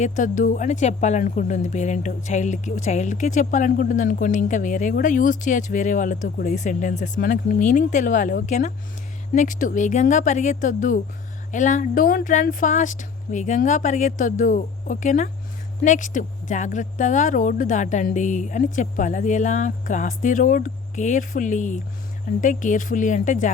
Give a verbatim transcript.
ఎత్తొద్దు అని చెప్పాలనుకుంటుంది పేరెంట్ చైల్డ్కి చైల్డ్కే చెప్పాలనుకుంటుంది అనుకోండి. ఇంకా వేరే కూడా యూజ్ చేయొచ్చు వేరే వాళ్ళతో కూడా ఈ సెంటెన్సెస్, మనకు మీనింగ్ తెలియాలి. ఓకేనా. నెక్స్ట్ వేగంగా పరిగెత్తొద్దు. ఎలా? డోంట్ రన్ ఫాస్ట్, వేగంగా పరిగెత్తొద్దు. ఓకేనా. నెక్స్ట్ జాగ్రత్తగా రోడ్డు దాటండి అని చెప్పాలి. అది ఎలా? క్రాస్ ది రోడ్ కేర్ఫుల్లీ, అంటే కేర్ఫుల్లీ అంటే